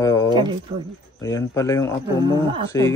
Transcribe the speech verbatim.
Oo. Ayan pala yung apo mo. Uh, Sige.